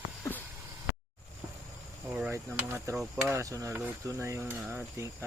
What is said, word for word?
Alright na mga tropa, so naluto na yung ating